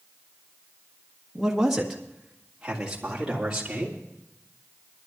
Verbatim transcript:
What was it? Have they spotted our escape?